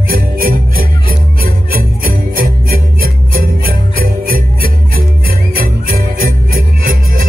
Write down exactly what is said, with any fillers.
(no speech)